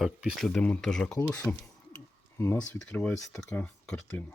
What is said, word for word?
Так, після демонтажа колеса у нас відкривається така картина.